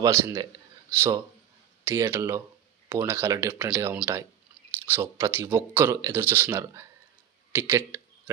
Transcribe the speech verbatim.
అవ్వాల్సిందే. సో థియేటర్లో పూనకాలు డిఫరెంట్గా ఉంటాయి. సో ప్రతి ఒక్కరూ ఎదురు చూస్తున్నారు టికెట్